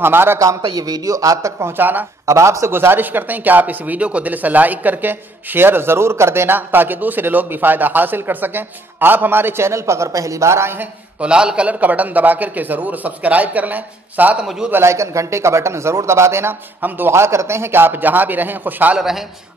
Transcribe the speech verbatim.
हमारा काम था ये वीडियो आप तक पहुंचाना। अब आपसे गुजारिश करते हैं कि आप इस वीडियो को दिल से लाइक करके शेयर जरूर कर देना ताकि दूसरे लोग भी फायदा हासिल कर सकें। आप हमारे चैनल पर अगर पहली बार आए हैं तो लाल कलर का बटन दबा करके जरूर सब्सक्राइब कर लें, साथ मौजूद बेल आइकन घंटे का बटन जरूर दबा देना। हम दुआ करते हैं कि आप जहां भी रहें खुशहाल रहें,